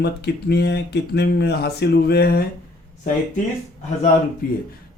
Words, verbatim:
कीमत कितनी है, कितने में हासिल हुए हैं? सैंतीस हजार रुपये।